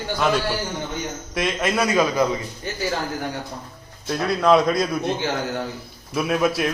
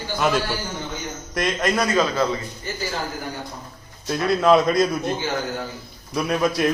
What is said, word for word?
ਆ ਦੇਖੋ ਤੇ ਇਹਨਾਂ ਦੀ ਗੱਲ ਕਰ ਲਈਏ ਇਹ तेरह ਦੇ ਦਾਂਗੇ ਆਪਾਂ ਤੇ ਜਿਹੜੀ ਨਾਲ ਖੜੀ ਹੈ ਦੂਜੀ ਉਹ ਗਿਆरह ਦੇ ਦਾਂਗੇ ਦੋਨੇ ਬੱਚੇ